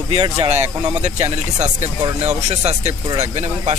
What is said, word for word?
viewer যারা এখন আমাদের চ্যানেলটি সাবস্ক্রাইব করেন অবশ্যই সাবস্ক্রাইব করে রাখবেন এবং